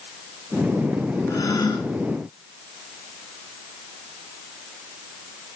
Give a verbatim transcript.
(no speech)